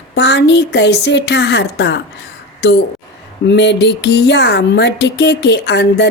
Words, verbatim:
पानी कैसे ठहरता? तो मेडिकिया मटके के अंदर